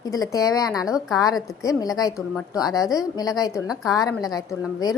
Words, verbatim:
இதில் தேவையான அளவு காரத்துக்கு மிளகாய் தூள் மட்டும், அதாவது மிளகாய் தூள்னா கார மிளகாய் தூள், நம்ம வெறும்